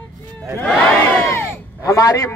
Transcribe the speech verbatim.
हमारी